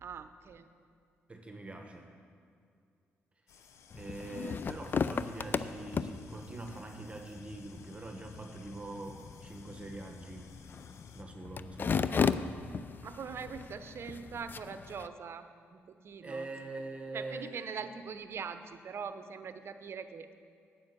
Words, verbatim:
Ah, ok. perché mi piace. E però farò anche viaggi, sì, continuo a fare anche i viaggi di gruppi, però già ho fatto tipo cinque sei viaggi da solo. Da solo. Ma come mai questa scelta coraggiosa? Un pochino. Cioè, poi E... dipende dal tipo di viaggi, però mi sembra di capire che